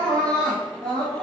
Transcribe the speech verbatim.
(no speech)